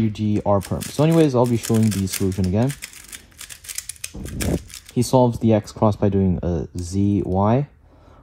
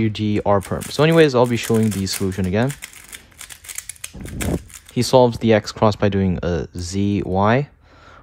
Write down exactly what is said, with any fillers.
U D R perm. So anyways, I'll be showing the solution again. He solves the x cross by doing a z y.